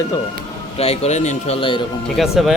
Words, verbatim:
তো ট্রাই করেন, ইনশাআল্লাহ এরকম ঠিক আছে ভাই।